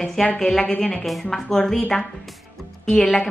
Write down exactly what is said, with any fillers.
que es la que tiene, que es más gordita y es la que